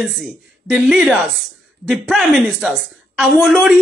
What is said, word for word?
the leaders, the prime ministers, àwọn olórí